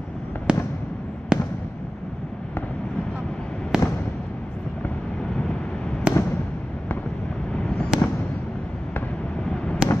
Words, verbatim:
(no speech)